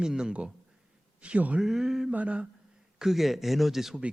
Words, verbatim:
믿는 거, 이게 얼마나 그게 에너지 소비